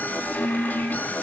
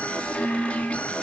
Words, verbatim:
(no speech)